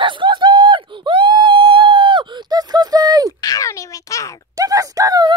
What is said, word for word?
disgusting! Oh, disgusting! I don't even care. Get disgusting!